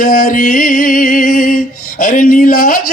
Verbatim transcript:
अरे नीला